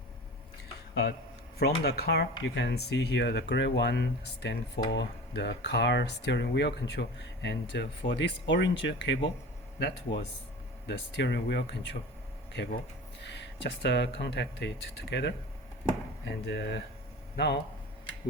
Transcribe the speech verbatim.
Uh, from the car, you can see here the gray one stands for the car steering wheel control, and uh, for this orange cable, that was the steering wheel control cable. Just uh, contact it together, and uh, now